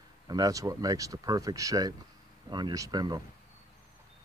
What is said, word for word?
and that's what makes the perfect shape on your spindle.